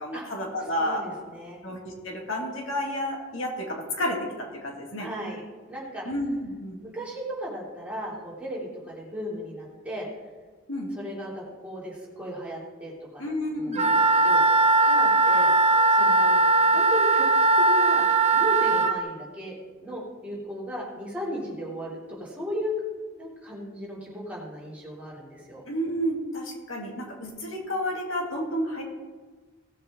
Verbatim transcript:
ま、ただただ、そうですね。消費してる感じが嫌嫌っていうか、ま、疲れてきたっていう感じですね。はい。なんか、うんうん。昔とかだったら、こうテレビとかでブームになって、それうん。が学校ですごい流行ってとかうだったと思うんですけど、ん。今って、その、ほんとに局地的な見えてる範囲だけの流行がにさんにちで終わるとか、そういうくなんか感じの規模感な印象があるんですよ。うーん、確かに。なんか移り変わりがどんどんは